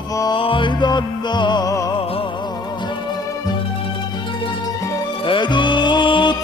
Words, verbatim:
Vai donna